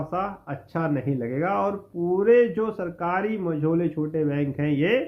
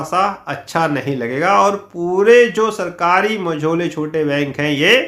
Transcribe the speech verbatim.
सा अच्छा नहीं लगेगा और पूरे जो सरकारी मझोले छोटे बैंक हैं ये